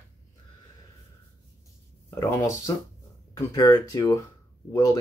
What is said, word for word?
I'd almost compare it to welding